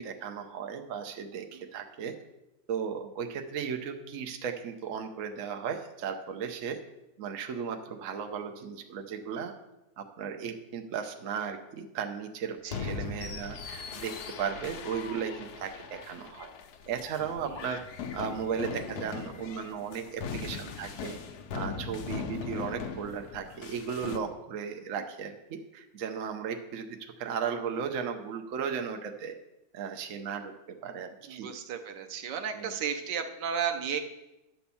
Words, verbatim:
দেখানো হয় বা সে দেখে থাকে। তো ওই ক্ষেত্রে YouTube Kids টা কিন্তু অন করে দেওয়া হয়। যার ফলে সে মানে শুধুমাত্র ভালো, ভালো জিনিসগুলা যেগুলা আপনার আঠারো প্লাস না আরকি, তার নিচের জি, জি। ছেলেমেয়েরা দেখতে পারবে ওইগুলাই কিন্তু তাকে দেখানো হয়। এছাড়াও আপনার আ মোবাইলে দেখা যান অন্যান্য অনেক অ্যাপ্লিকেশন থাকে। আ ছবি, ভিডিওর অনেক ফোল্ডার থাকে। এগুলো লক করে রাখি আরকি। যেন আমরা একটু যদি চোখের আড়াল হলেও যেন ভুল করেও যেন ওটাতে আ সে না ঢুকতে পারে আরকি। বুঝতে পেরেছি। মানে একটা হুম। সেফটি আপনারা নিয়ে